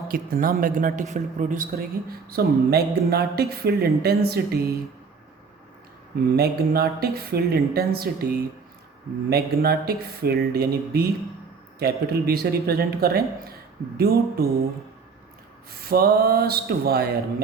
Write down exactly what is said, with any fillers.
कितना magnetic field produce करेगी? So magnetic field intensity magnetic field intensity magnetic field यानी B, capital B से represent कर रहे हैं, ड्यू टू फर्स्ट वायर